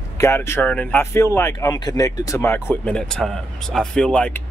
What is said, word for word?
got it churning. I feel like I'm connected to my equipment at times. I feel like